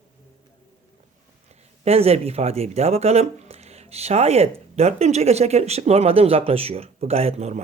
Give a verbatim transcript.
Benzer bir ifadeye bir daha bakalım. Şayet dörtlü üçe geçerken ışık normalden uzaklaşıyor. Bu gayet normal.